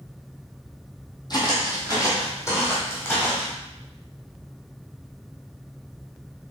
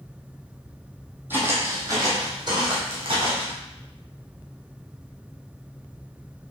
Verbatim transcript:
(no speech)